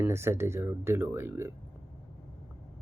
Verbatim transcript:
နှစ်ဆက်တည်းကျတော့တစ်လိုပဲယူရ